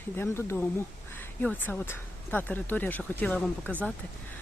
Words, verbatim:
Йдемо додому. І оце от та територія, що хотіла вам показати,